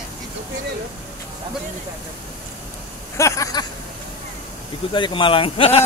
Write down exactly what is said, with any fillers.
Ikut aja ke Malang.